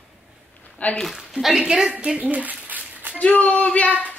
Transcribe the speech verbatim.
Ali, Ali, ¿quieres? ¿Quieres? Mira. Lluvia,